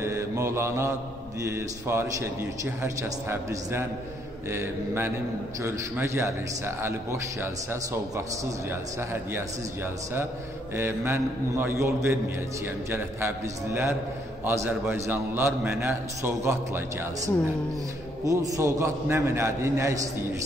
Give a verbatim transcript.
Mövlana sifariş edir ki, hər kəs Təbrizdən e, mənim görüşmə gəlirsə, əli boş gəlsə, sovqatsız gəlsə, hədiyyəsiz gəlsə, e, mən buna yol verməyəcəyəm. Gərək Təbrizlilər, Azərbaycanlılar mənə sovqatla gəlsinlər. Hmm. Bu sovqat nə mənədir, nə istəyirsə,